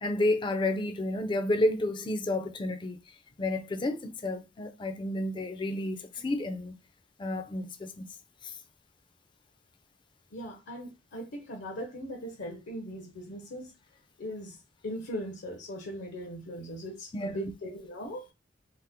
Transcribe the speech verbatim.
and they are ready to, you know, they are willing to seize the opportunity when it presents itself, uh, I think then they really succeed in, uh, in this business. Yeah, and I think another thing that is helping these businesses is influencers, social media influencers. It's a Yeah. big thing now.